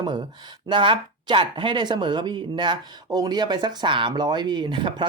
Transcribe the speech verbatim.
เสมอนะครับจัดให้ได้เสมอครับพี่นะองค์นี้ไปสักสามร้อยพี่นะพระ